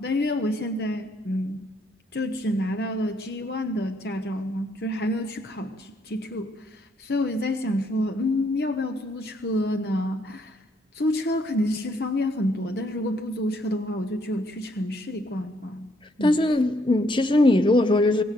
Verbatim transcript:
但因为我现在嗯，就只拿到了 G 一 的驾照嘛，就是还没有去考 G 二，所以我就在想说，嗯，要不要租车呢？租车肯定是方便很多，但是如果不租车的话，我就只有去城市里逛一逛。但嗯是，嗯，其实你如果说就是